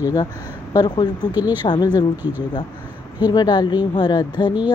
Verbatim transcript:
कीजिएगा पर खुशबू के लिए शामिल ज़रूर कीजिएगा। फिर मैं डाल रही हूँ हरा धनिया।